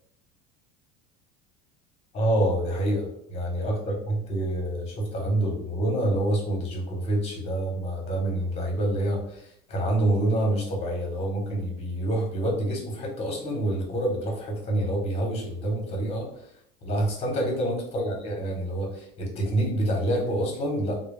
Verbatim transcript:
اه دي حقيقة، يعني أكتر حد شفت عنده المرونة اللي هو اسمه ديجوكوفيتش ده، ما ده من اللعيبة اللي هي كان عنده مرونة مش طبيعية، اللي هو ممكن بيروح بيودي جسمه في حتة أصلا والكورة بتروح في حتة تانية، اللي هو بيهوش اللي قدامه بطريقة لا هتستمتع جدا وأنت بتتفرج عليها، يعني اللي هو التكنيك بتاع لعبه أصلا لا